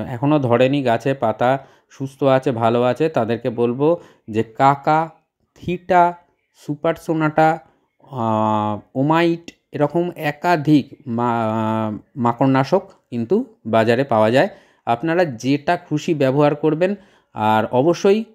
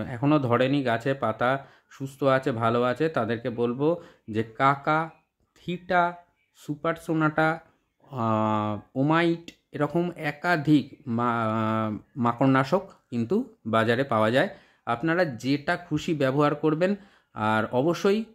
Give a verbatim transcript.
এখনও ধরেনি, গাছে পাতা সুস্থ আছে, ভালো আছে, তাদেরকে বলবো যে কাকা, থিটা, সুপার সোনাটা, ওমাইট এরকম একাধিক মাকড়নাশক কিন্তু বাজারে পাওয়া যায়। আপনারা যেটা খুশি ব্যবহার করবেন। আর অবশ্যই